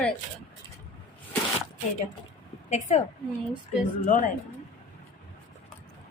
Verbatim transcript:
এইটা দেখছো লোড